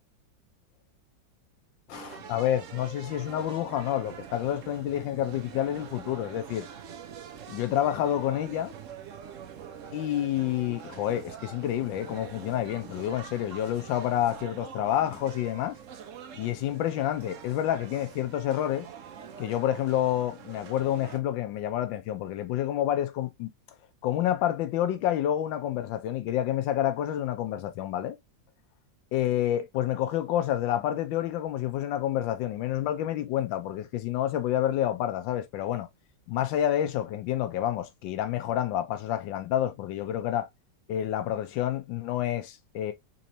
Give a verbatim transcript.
A ver, no sé si es una burbuja o no, lo que está claro es que la inteligencia artificial es el futuro, es decir, yo he trabajado con ella y, joder, es que es increíble, ¿eh? Cómo funciona de bien, te lo digo en serio, yo lo he usado para ciertos trabajos y demás y es impresionante. Es verdad que tiene ciertos errores, que yo, por ejemplo, me acuerdo un ejemplo que me llamó la atención, porque le puse como varias, com- como una parte teórica y luego una conversación y quería que me sacara cosas de una conversación, ¿vale? Eh, pues me cogió cosas de la parte teórica como si fuese una conversación y menos mal que me di cuenta, porque es que si no se podía haber liado parda, ¿sabes? Pero bueno, más allá de eso, que entiendo que vamos, que irán mejorando a pasos agigantados, porque yo creo que ahora eh, la progresión no es eh,